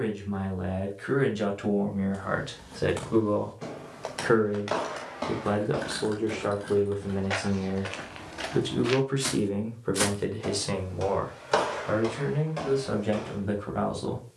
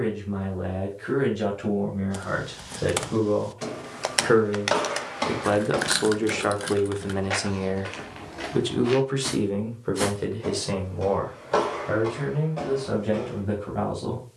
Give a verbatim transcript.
Courage, my lad, courage ought to warm your heart, said Google. Courage, replied the soldier sharply with a menacing air, which Ugo, perceiving, prevented his saying more, by returning to the subject of the carousal.